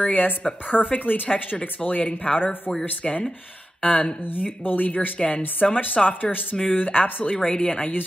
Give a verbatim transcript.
but perfectly textured exfoliating powder for your skin. Um, you will leave your skin so much softer, smooth, absolutely radiant. I used